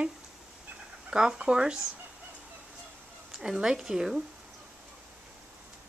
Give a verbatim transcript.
Golf Course and Lakeview